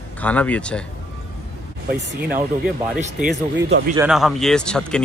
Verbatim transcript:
खाना भी अच्छा है। भाई सीन आउट हो गया, बारिश तेज हो गई तो अभी जो है ना हम ये इस छत के